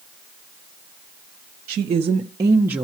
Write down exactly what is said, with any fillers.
She is an angel.